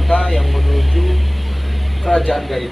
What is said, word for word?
yang menuju kerajaan gaib.